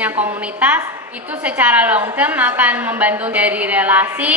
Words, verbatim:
Komunitas itu secara long term akan membantu dari relasi,